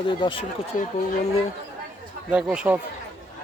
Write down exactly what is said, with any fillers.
দর্শন করছে প্রভু বন্ধু, দেখো সব